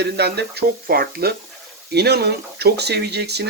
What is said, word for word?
de çok farklı. İnanın çok seveceksiniz.